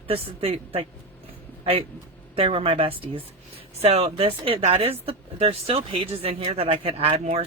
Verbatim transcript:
This is the, like, I, they were my besties. So this, it, that is the, there's still pages in here that I could add more